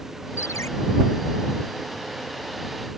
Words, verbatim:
(no speech)